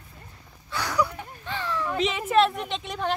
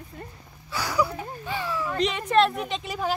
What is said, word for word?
বিয়েছে আজি টেকলি ভাগা